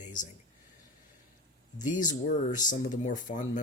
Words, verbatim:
amazing. These were some of the more fond